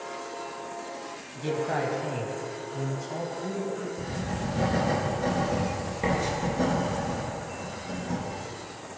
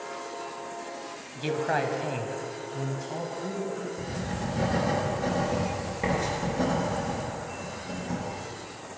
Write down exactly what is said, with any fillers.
Give a cry of pain when it's all clear.